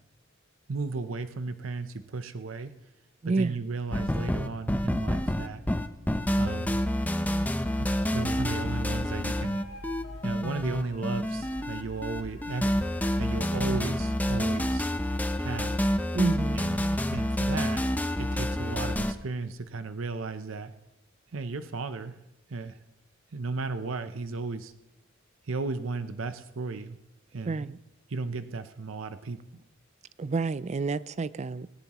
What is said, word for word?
move away from your parents, you push away, but yeah. then you realize later on in life that um, one of the only loves that you'll always ever, that you'll always, always have. Mm-hmm. And, and for that, it takes a lot of experience to kind of realize that, hey, your father, uh, no matter what, he's always, he always wanted the best for you. And right. you don't get that from a lot of people. Right. And that's like a,